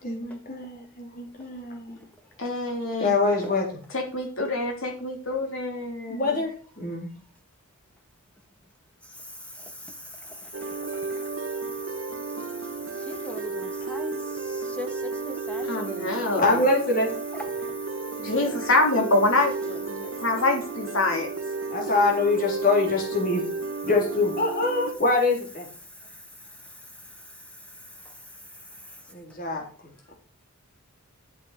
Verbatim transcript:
And yeah, what is weather? Take me through there, take me through there. Weather? Mm. She's not even size, just six size. I know. I'm listening. Jesus, I'm here going out. How lights do science. That's how I know you just study just to be, just to. Uh-uh. What is it then? Exactly.